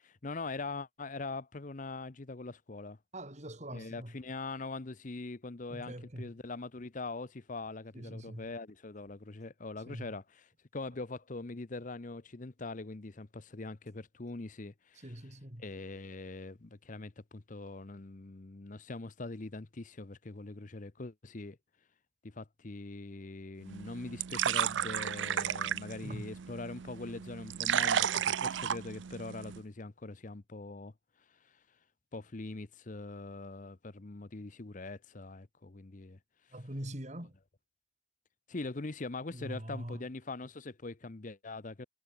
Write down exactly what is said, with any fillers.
No, no, era, era proprio una gita con la scuola. Ah, la gita E a scolastica. fine anno, quando, si, quando è Ok, anche il ok. periodo della maturità, o si fa la Sì, capitale sì, sì. europea, di solito o la, croce- o la Sì, crociera. Siccome abbiamo fatto Mediterraneo occidentale, quindi siamo passati anche per Tunisi, sì, sì, sì. e beh, chiaramente appunto non, non siamo stati lì tantissimo perché con le crociere è così. Difatti non mi dispiacerebbe magari esplorare un po' quelle zone un po' meglio, anche se forse credo che per ora la Tunisia ancora sia un po', un po' off limits eh, per motivi di sicurezza, ecco, quindi La Tunisia? sì, la Tunisia, ma questo in realtà un po' di No. anni fa, non so se poi è cambiata,